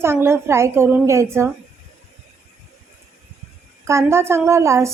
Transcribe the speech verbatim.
चांगलं फ्राय करून घ्यायचं. कांदा चांगला लाल